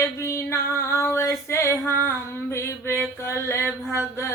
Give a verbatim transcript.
बिना वैसे हम भी बेकल भग